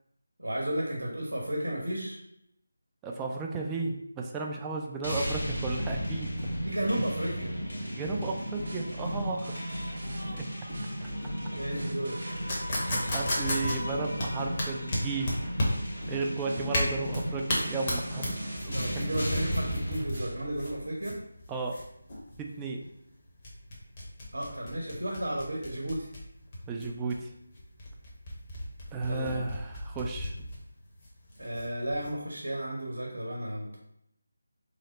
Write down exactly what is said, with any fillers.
وعايز اقول لك انت بتقول في افريقيا مفيش. في افريقيا فيه، بس انا مش حافظ بلاد افريقيا كلها اكيد. في جنوب افريقيا. جنوب افريقيا اه. ماشي دول. هات لي بلد بحرف الجيم غير جواتيمالا وجنوب افريقيا، يلا. في دول تاني بحرف الجيم بالظبط عندنا جنوب افريقيا. اه، في اتنين. اه طب ماشي، في واحدة عربية جيبوتي. جيبوتي. آه خش. آه لا يا عم خش، انا عندي مذاكرة بقى انا.